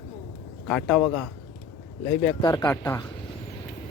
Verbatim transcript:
काटा बघा, लय बेकार काटा.